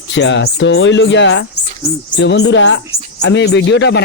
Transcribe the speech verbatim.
আচ্ছা, তো ওই লোক বন্ধুরা আমি এই ভিডিওটা